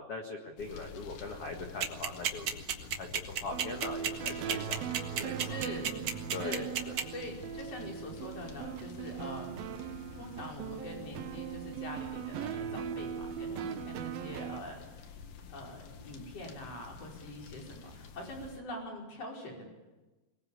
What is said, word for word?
但是肯定了，如果跟孩子看的话，那就看一些动画片啊，也还是比较。是，对，所以就像你所说的呢，就是呃，通常我们跟邻居就是家里面的长辈嘛，跟看这些呃呃影片啊，或是一些什么，好像都是让他们挑选的